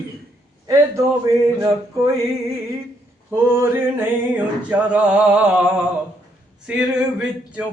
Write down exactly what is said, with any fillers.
ਇਹ ਦੋਵੇਂ ਨਾ ਕੋਈ ਹੋਰ ਨਹੀਂ ਉਚਾਰਾ, ਸਿਰ ਵਿੱਚੋਂ